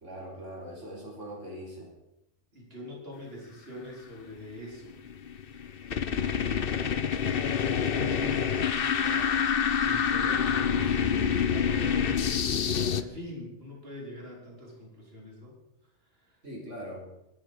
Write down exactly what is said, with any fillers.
Claro, claro, eso, eso fue lo que hice. y que uno tome decisiones sobre eso. Sin poder predecir, porque al fin uno puede llegar a tantas conclusiones, ¿no? Sí, claro.